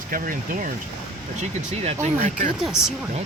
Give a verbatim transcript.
Covered in thorns. But you can see that thing right there. Oh my goodness, you are. Don't